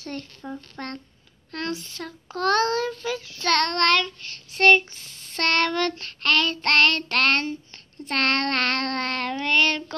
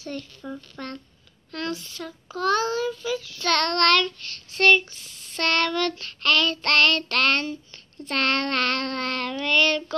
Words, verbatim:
Say for fun. I'm so calling for five, six, seven, eight, eight, ten.